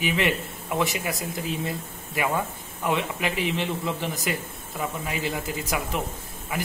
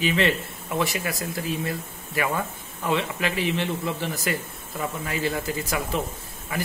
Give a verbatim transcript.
Email आवश्यक असेल तर ईमेल द्यावा. आपल्याकडे ईमेल उपलब्ध नसेल तर आपण नाही दिला तरी चालतो. आणि